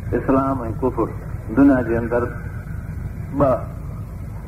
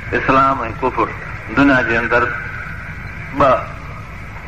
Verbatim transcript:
इस्लाम ऐं कुफर दुनिया जे अंदरि ॿ